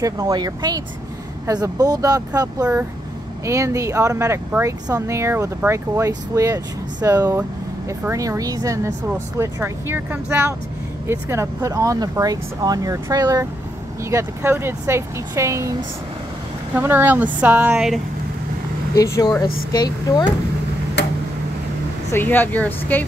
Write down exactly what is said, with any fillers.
stripping away your paint. Has a bulldog coupler and the automatic brakes on there with the breakaway switch. So if for any reason this little switch right here comes out, it's going to put on the brakes on your trailer. You got the coated safety chains. Coming around the side is your escape door. So you have your escape